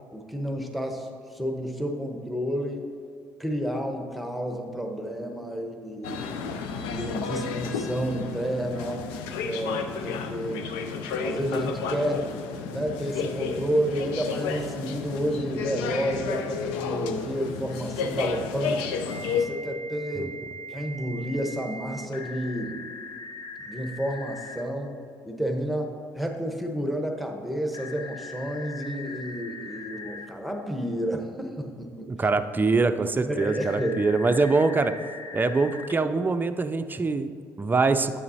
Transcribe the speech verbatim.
o que não está sob o seu controle, criar um caos, um problema e, e disfunção interna. É, às vezes a gente quer, né, ter esse controle e ainda mais nesse mundo hoje de relógio, tecnologia, informação galopante. Você quer ter, quer engolir essa massa de, de informação e termina reconfigurando a cabeça, as emoções e, e, e o cara pira. O cara pira, com certeza, o cara pira. Mas é bom, cara. É bom porque em algum momento a gente vai se